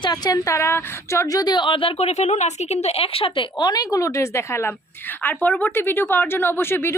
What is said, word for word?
চাচ্ছেন তারা চট যদি অর্ডার করে ফেলুন। আজকে কিন্তু একসাথে অনেকগুলো ড্রেস দেখালাম। আর পরবর্তী ভিডিও পাওয়ার জন্য অবশ্যই ভিডিও